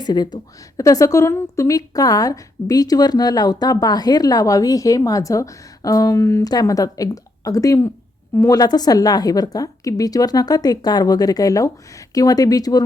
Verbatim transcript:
देतो. तर तसं करून तुम्ही कार बीचवर न लावता बाहेर लावावी, हे माझं काय म्हणतात एक अगदी मोलाचा सल्ला आहे बरं का, की बीचवर नका ते कार वगैरे काय लावू, किंवा ते बीचवरून